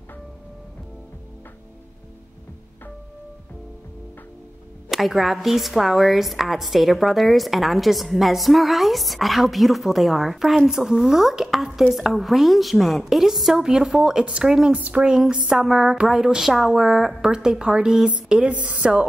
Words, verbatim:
I grabbed these flowers at Stater Brothers and I'm just mesmerized at how beautiful they are. Friends, look at this arrangement. It is so beautiful. It's screaming spring, summer, bridal shower, birthday parties. It is so